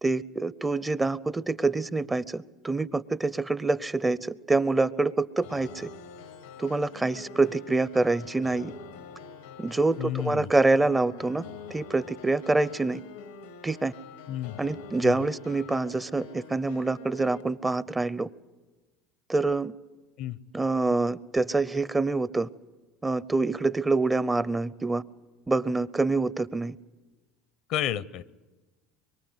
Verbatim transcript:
ते अ, तो जे दाखवतो ते कधीच नाही पाहायचं. तुम्ही फक्त त्याच्याकडे लक्ष द्यायचं. त्या मुलाकडे फक्त पाहायचंय. तुम्हाला काहीच प्रतिक्रिया करायची नाही. जो तो तुम्हाला हं. करायला लावतो ना, ती प्रतिक्रिया करायची नाही. ठीक आहे. हं. आणि ज्यावेळेस तुम्ही पहा जसं एखाद्या मुलाकडे जर आपण पाहत राहिलो, तर हं. अ, त्याचं हे कमी होतं. अ, तो इकडं-तिकडं उड्या मारणं किंवा बघणं कमी होतं की नाही? कळलं, कळलं.